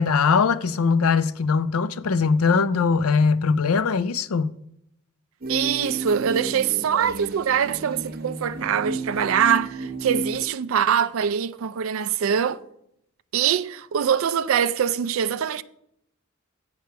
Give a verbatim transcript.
da aula, que são lugares que não estão te apresentando é, problema, é isso? Isso, eu deixei só esses lugares que eu me sinto confortável de trabalhar, que existe um papo ali com a coordenação, e os outros lugares que eu senti exatamente